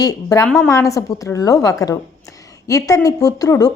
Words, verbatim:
బ్రహ్మ మానస పుత్రుల్లో ఒకరు. ఇతని పుత్రుడు